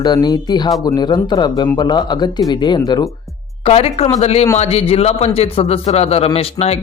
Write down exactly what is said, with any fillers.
ನೀತಿ ಹಾಗೂ ನಿರಂತರ ಬೆಂಬಲ ಅಗತ್ಯವಿದೆ ಎಂದರು. ಕಾರ್ಯಕ್ರಮದಲ್ಲಿ ಮಾಜಿ ಜಿಲ್ಲಾ ಪಂಚಾಯತ್ ಸದಸ್ಯರಾದ ರಮೇಶ್ ನಾಯ್ಕ್,